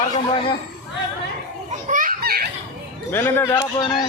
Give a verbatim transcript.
Belum dah jarak pun ni.